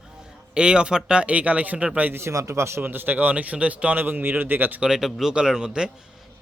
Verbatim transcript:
এই অফারটা এই কালেকশনটার প্রাইস দিচ্ছি মাত্র পাঁচশো পঞ্চাশ টাকা। অনেক সুন্দর স্টোন এবং মিরর দিয়ে কাজ করা, এটা ব্লু কালারের মধ্যে